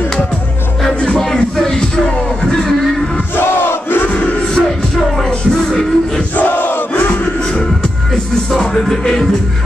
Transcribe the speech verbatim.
Everybody say Sean P. Sean P. Say Sean P. Sean P. It's the start of the ending.